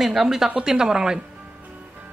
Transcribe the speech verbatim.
Kamu ditakutin sama orang lain.